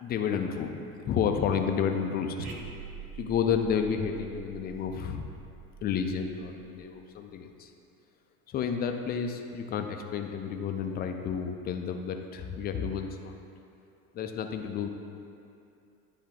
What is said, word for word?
dividend rule, who are following the dividend rule system. If you go there, they will be hating you in the name of religion or in the name of something else. So in that place, you can't explain to everyone and try to tell them that we are humans. There is nothing to do